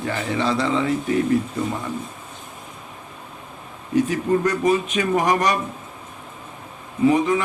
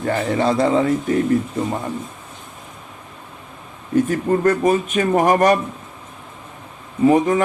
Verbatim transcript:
যা রাধারানীতেই বিদ্যমান। ইতিপূর্বে বলছে মহাভাব মদনা